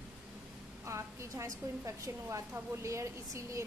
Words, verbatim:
आपकी जहाँ इसको इन्फेक्शन हुआ था वो लेयर इसीलिए